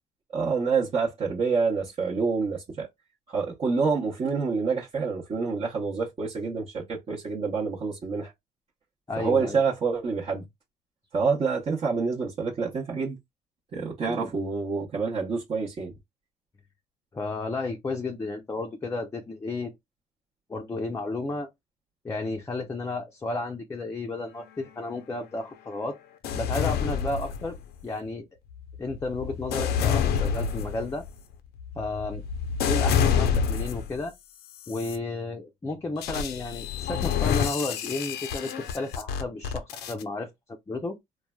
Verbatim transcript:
آه، ناس بقى في تربية، ناس في علوم، ناس مش عارف خ كلّهم، وفي منهم اللي نجح فعلًا، وفي منهم اللي أخد وظايف كويسة جدًا في شركات كويسة جدًا بعد ما خلّص المنحة، فهو أيوه، أيوه. الشغف هو اللي بيحدد. فآه، لأ تنفع بالنسبة لسؤالك، لأ تنفع جدًا، ت وتعرف و إمم. وكمان هتدوس كويس يعني. فلأ هي كويس جدًا، يعني أنت برضه كده اديتني إيه، برضه إيه معلومة يعني خلِّت إن أنا السؤال عندي كده إيه، بدل إن هو يختفي، فأنا ممكن أبدأ آخُد خطوات. بس عايز أعرف منّك بقى أكتر، يعني أنت من وجهة نظرك كواحد شغّال في المجال ده، آمم، إيه الأحسن إن أنا أبدأ منين وكده؟ وممكن مثلًا يعني تستكمل الطريق اللي أنا هاخده قد إيه؟ إن كده، كده دي بتختلف على حسب الشخص، حسب معرفته، حسب خبرته.